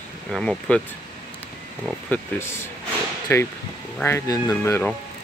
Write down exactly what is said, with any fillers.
And I'm gonna put I'm gonna put this tape right in the middle.